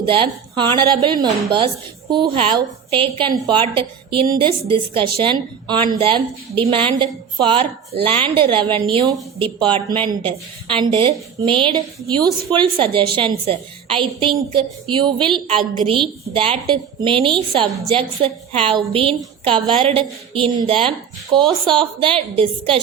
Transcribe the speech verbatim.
the honorable members who have taken part in this discussion on the demand for Land Revenue Department and made useful suggestions. I think you will agree that many subjects have been covered in the course of the discussion.